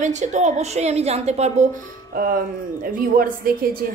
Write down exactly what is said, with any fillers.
তো অবশ্যই আমি জানতে পারবো ভিউয়ার্স দেখে যে